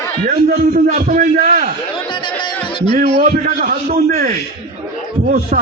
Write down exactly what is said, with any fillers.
ఏం జరుగుతుంది అర్థమైందా? నీ ఓపికకు హద్దు ఉంది. చూస్తా.